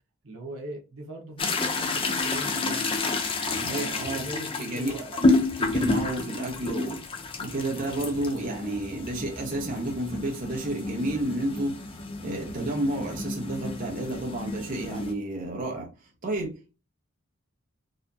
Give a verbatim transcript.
اللي هو ايه دي برضه تتجمعوا بتاكلوا وكده. ده برضو يعني ده شيء اساسي عندكم في البيت، فده شيء جميل ان انتوا التجمع واحساس الدفء بتاع العيله، طبعا ده شيء يعني رائع. طيب